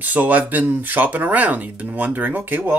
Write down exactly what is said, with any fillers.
so I've been shopping around. You've been wondering, okay, well,